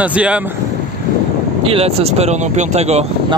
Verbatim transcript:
Zjem i lecę z peronu piątego na